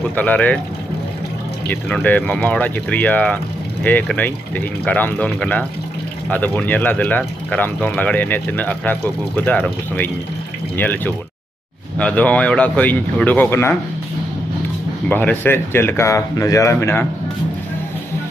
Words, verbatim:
तलारे जित नोडे मामा ओड़ा चित्रिया हे कनई तेहिन कराम दोन कना आदो बन नेला देला कराम दोन लगाड़े एने तिना अखड़ा को अगू कदा आर उनको संगे नेल चोबन आदो होय ओड़ा को इन उडुको कना बाहर से चलका नजारा मेना